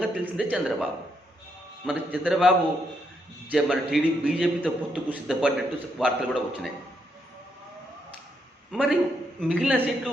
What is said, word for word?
తెలిసిందే చంద్రబాబు. మరి చంద్రబాబు మన టీడీపీ బీజేపీతో పొత్తుకు సిద్ధపడ్డట్టు వార్తలు కూడా వచ్చినాయి. మరి మిగిలిన సీట్లు